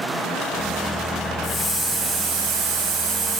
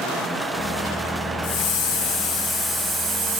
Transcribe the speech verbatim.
(no speech)